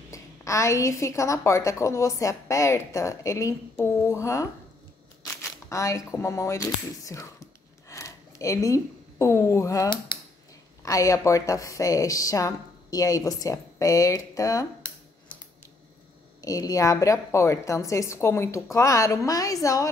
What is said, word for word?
Aí fica na porta. Quando você aperta, ele empurra. Ai, com uma mão é difícil. Ele empurra. Aí a porta fecha. E aí você aperta. Ele abre a porta. Não sei se ficou muito claro, mas a hora